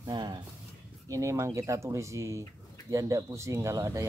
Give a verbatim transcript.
Nah ini memang kita tulisi biar tidak pusing kalau ada yang